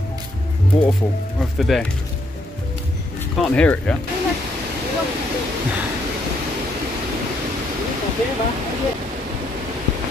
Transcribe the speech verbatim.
waterfall of the day. Can't hear it yet.